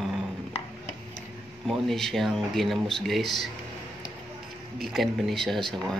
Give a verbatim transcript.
um, mo ni siyang ginamos guys, gikan ba ni siya sa